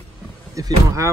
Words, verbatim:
If you don't have